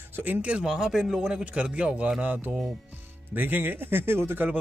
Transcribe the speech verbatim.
so in case वहाँ पे इन लोगों ने कुछ कर दिया होगा ना, तो देखेंगे वो तो कल